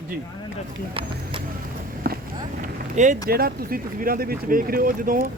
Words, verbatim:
ਜੀ ਇਹ ਜਿਹੜਾ ਤੁਸੀਂ ਤਸਵੀਰਾਂ ਦੇ ਵਿੱਚ ਵੇਖ ਰਹੇ ਹੋ, ਜਦੋਂ